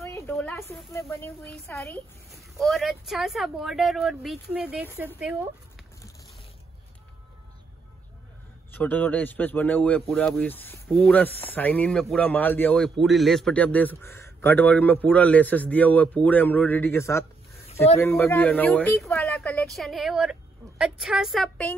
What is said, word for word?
तो ये डोला सिल्क में बनी हुई साड़ी और अच्छा सा बॉर्डर और बीच में देख सकते हो छोटे छोटे स्पेस बने हुए पूरा इस पूरा साइनिंग में पूरा माल दिया हुआ है। पूरी लेस पट्टी आप देख कट वर्क में पूरा लेसेस दिया हुआ है पूरे एम्ब्रॉयडरी के साथ। सीक्वेंस वर्क भी बना हुआ है। ब्यूटीक वाला कलेक्शन है और अच्छा सा पिंक